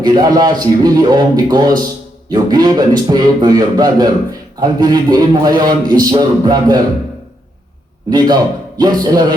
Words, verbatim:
Kilala si Willie Ong because you give and stay to your brother. Ang dinidiin mo ngayon is your brother. Hindi ka, yes,